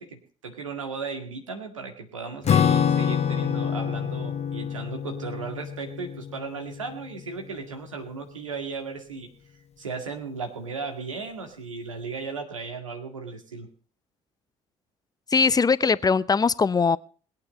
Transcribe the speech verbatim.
que toque ir a una boda, invítame para que podamos ahí seguir teniendo, hablando y echando cotorreo al respecto y pues para analizarlo y sirve que le echamos algún ojillo ahí a ver si, si hacen la comida bien o si la liga ya la traían o algo por el estilo. Sí, sirve que le preguntamos como